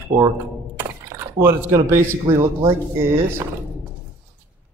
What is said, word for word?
Or what it's going to basically look like is